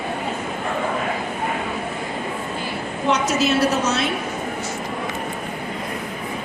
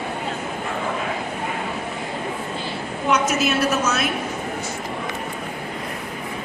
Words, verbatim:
Walk to the end of the line.